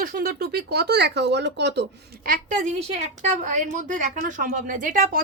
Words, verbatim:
সুন্দর টুপি কত দেখাবো বলো, কত একটা জিনিসে একটা এর মধ্যে দেখানো সম্ভব না। যেটা